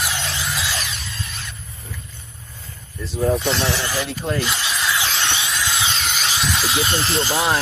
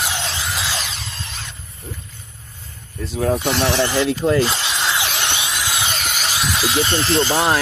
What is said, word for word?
This is what I was talking about with that heavy clay. It gets into a bind.